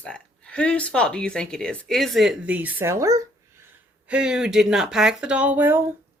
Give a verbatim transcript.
that. Whose fault do you think it is? Is it the seller who did not pack the doll well?